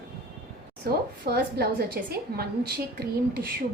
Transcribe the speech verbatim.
so first blouse వచ్చేసి మంచి cream tissue